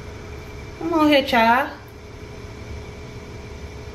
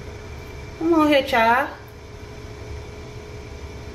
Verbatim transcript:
Vamos rechear.